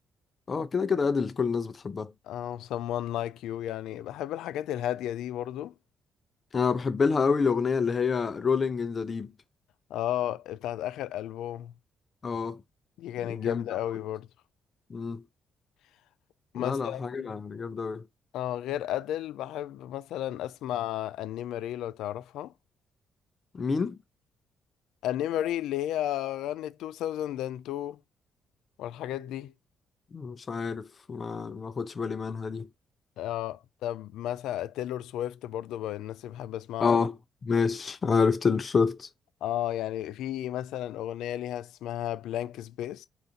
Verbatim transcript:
اه كده كده ادل كل الناس بتحبها. اه someone like you، يعني بحب الحاجات الهادية دي برضو. انا بحب لها قوي الاغنيه اللي هي Rolling in the Deep. اه بتاعت اخر ألبوم، اه دي كانت جامدة جامده قوي موت. برضو. مم. لا لا مثلا حاجه جامده قوي. اه غير ادل بحب مثلا اسمع اني ماري، لو تعرفها. مين؟ اني ماري اللي هي غنت ألفين واتنين والحاجات دي. مش عارف، ما ما خدش بالي منها دي. اه طب مثلا تيلور سويفت برضو بقى الناس اللي بحب اسمعها. اه ماشي، عرفت اللي شفت. اه يعني في مثلا اغنية ليها اسمها بلانك سبيس.